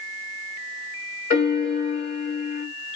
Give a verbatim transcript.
(no speech)